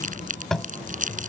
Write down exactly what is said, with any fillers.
(no speech)